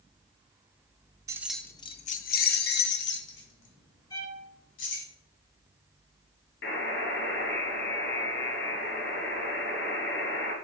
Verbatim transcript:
(no speech)